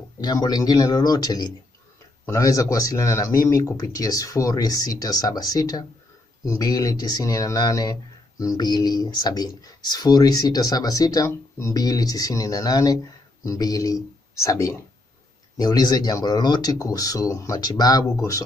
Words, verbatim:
jambo lingine lolote lile, unaweza kuwasiliana na mimi kupitia sifuri sita saba sita mbili tisa nane mbili saba sifuri sita saba sita mbili tisa nane mbili saba. Niulize jambo lolote kuhusu matibabu, kuhusu